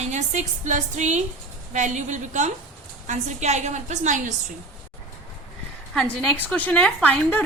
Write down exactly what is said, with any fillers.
Minus six plus three value will become, answer क्या आएगा हमारे पास माइनस थ्री। हाँ जी, नेक्स्ट क्वेश्चन है फाइंड द